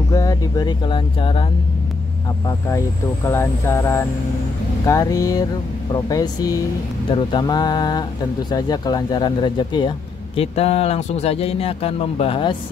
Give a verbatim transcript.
Juga diberi kelancaran, apakah itu kelancaran karir, profesi, terutama tentu saja kelancaran rezeki ya. Kita langsung saja ini akan membahas